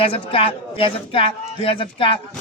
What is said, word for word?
দুই হাজার টাকা দুই হাজার টাকা দুই হাজার টাকা